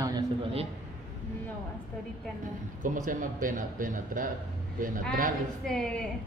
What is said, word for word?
¿Sí? No, hasta ahorita no. ¿Cómo se llama? Pena, penetrar, penetrar. Ah, este...